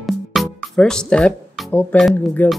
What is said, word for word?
First step, open Google